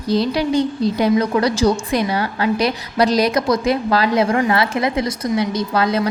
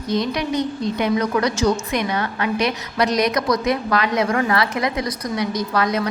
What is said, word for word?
ఏంటండి ఈ టైంలో కూడా జోక్సేనా అంటే మరి లేకపోతే వాళ్ళెవరో నాకెలా తెలుస్తుందండి? వాళ్ళేమన్నా